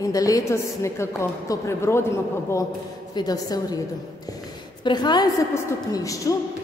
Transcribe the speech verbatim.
in da letos nekako to prebrodimo, pa bo seveda vse v redu. Sprehajam se po stopnišču.